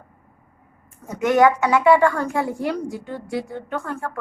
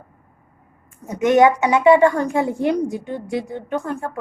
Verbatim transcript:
গতিকে ইয়াত এনেকৈ এটা সংখ্যা লিখিম যিটো যিটো সংখ্যা